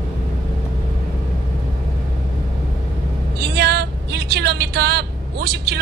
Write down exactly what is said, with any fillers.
인양 일 킬로미터 앞 오십 킬로미터